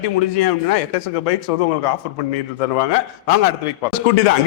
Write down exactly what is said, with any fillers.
முடிஞ்சீங்க அப்படின்னா எக்கச்சக்க பைக்ஸ் வந்து உங்களுக்கு ஆஃபர் பண்ணிட்டு தருவாங்க. வாங்க அடுத்த வீக் பார்க்கலாம். ஸ்கூட்டி தான்.